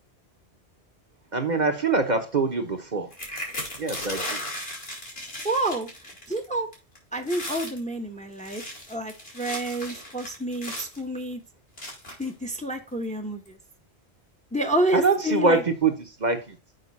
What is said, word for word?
I mean, I feel like I've told you before. Yes, I do. Wow, do you know? I think all the men in my life, like friends, classmates, schoolmates, they dislike Korean movies. They I always don't see feel why like people dislike it.